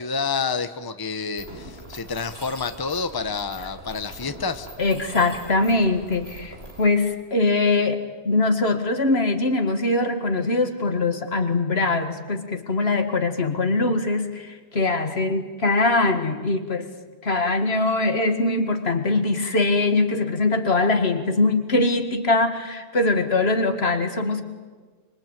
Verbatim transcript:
ciudad, es como que se transforma todo para, para las fiestas. Exactamente. Pues eh, nosotros en Medellín hemos sido reconocidos por los alumbrados, pues que es como la decoración con luces que hacen cada año, y pues cada año es muy importante el diseño que se presenta a toda la gente, es muy crítica, pues sobre todo los locales somos